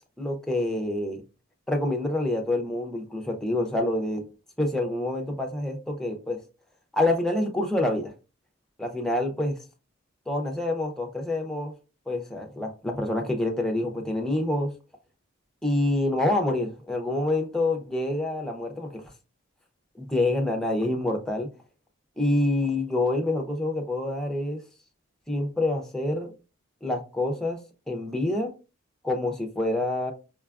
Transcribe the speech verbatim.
lo que recomiendo en realidad a todo el mundo, incluso a ti, Gonzalo, de pues, si algún momento pasas esto, que pues a la final es el curso de la vida. A la final, pues todos nacemos, todos crecemos, pues a- la- las personas que quieren tener hijos, pues tienen hijos y nos vamos a morir. En algún momento llega la muerte porque pues, llega, na- nadie es inmortal. Y yo el mejor consejo que puedo dar es siempre hacer las cosas en vida como si fuera